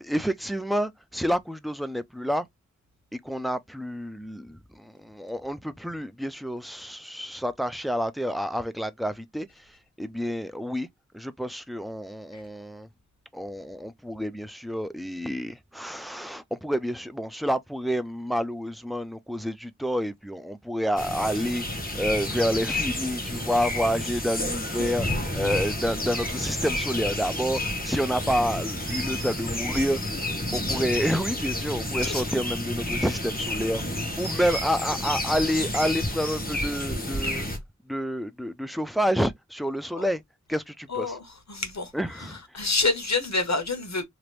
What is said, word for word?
effectivement, si la couche d'ozone n'est plus là et qu'on n'a plus, on, on ne peut plus, bien sûr, s'attacher à la Terre à, avec la gravité, eh bien, oui, je pense que on, on, on, on pourrait bien sûr et on pourrait bien sûr, bon, cela pourrait malheureusement nous causer du tort et puis on, on pourrait aller euh, vers l'infini, tu vois, voyager dans l'univers, euh, dans, dans notre système solaire d'abord. Si on n'a pas eu le temps de mourir, on pourrait, oui, bien sûr, on pourrait sortir même de notre système solaire ou même à, à, à aller, aller prendre un peu de, de, de, de, de chauffage sur le soleil. Qu'est-ce que tu penses? Oh, bon, je, je, ne vais pas, je ne veux